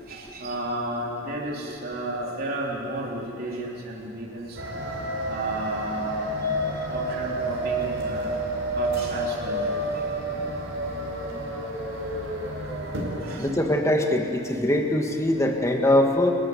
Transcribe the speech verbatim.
Uh, there is uh, there are more vegetarians and vegans uh, option popping uh, up as well. That's a fantastic. It's great to see that kind of